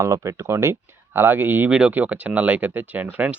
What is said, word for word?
ఛానల్లో పెట్టుకోండి. అలాగే ఈ వీడియోకి ఒక చిన్న లైక్ అయితే చేయండి ఫ్రెండ్స్.